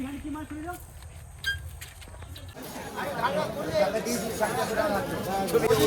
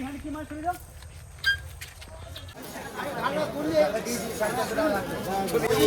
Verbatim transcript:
কি মাছ চলে যাও